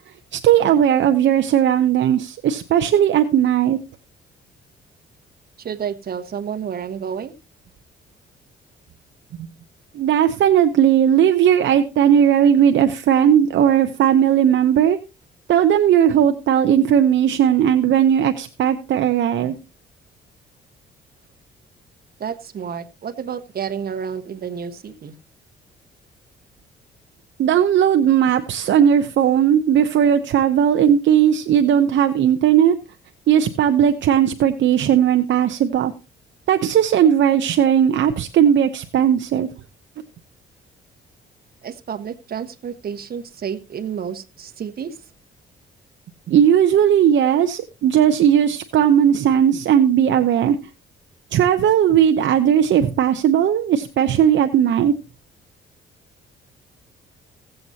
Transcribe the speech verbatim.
Stay aware of your surroundings, especially at night. Should I tell someone where I'm going? Definitely leave your itinerary with a friend or family member. Tell them your hotel information and when you expect to arrive. That's smart. What about getting around in the new city? Download maps on your phone before you travel in case you don't have internet. Use public transportation when possible. Taxis and ride sharing apps can be expensive. Is public transportation safe in most cities? Usually, yes, just use common sense and be aware. Travel with others if possible, especially at night.